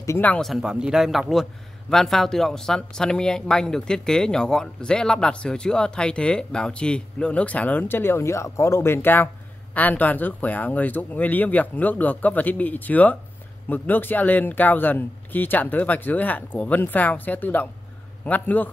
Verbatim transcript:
tính năng của sản phẩm thì đây em đọc luôn. Van phao tự động Sunny Bank được thiết kế nhỏ gọn, dễ lắp đặt, sửa chữa, thay thế, bảo trì, lượng nước xả lớn, chất liệu nhựa có độ bền cao, an toàn cho sức khỏe người dụng. Nguyên lý việc nước được cấp vào thiết bị chứa, mực nước sẽ lên cao dần khi chạm tới vạch giới hạn của vân phao sẽ tự động ngắt nước